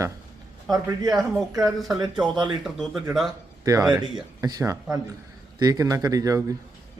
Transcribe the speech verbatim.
ਹਰਪ੍ਰੀਤ ਜੀ ਇਸ ਮੌਕੇ ਤੇ ਥੱਲੇ ਚੌਦਾਂ ਲੀਟਰ ਦੁੱਧ ਜਿਹੜਾ ਰੈਡੀ ਆ। ਅੱਛਾ ਹਾਂਜੀ। ਤੇ ਕਿੰਨਾ ਕਰੀ ਜਾਊਗੀ?